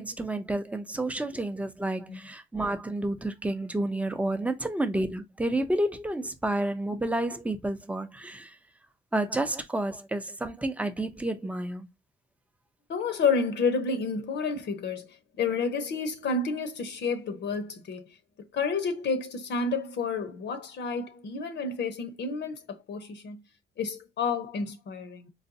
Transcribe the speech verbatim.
instrumental in social changes like Martin Luther King Junior or Nelson Mandela. Their ability to inspire and mobilize people for a just cause is something I deeply admire. Those are incredibly important figures. Their legacies continues to shape the world today. The courage it takes to stand up for what's right, even when facing immense opposition, is awe-inspiring.